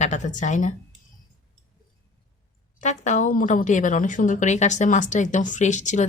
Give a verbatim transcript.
কাটাতে চাই না। তাক তাও মোটামুটি এবার অনেক সুন্দর করেই কাটছে। মাছটা একদম ফ্রেশ ছিল